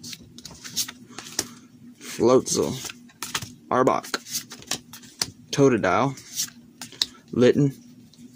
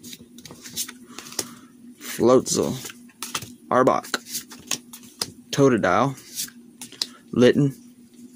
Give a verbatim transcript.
Floatzel, Arbok, Totodile, Litten,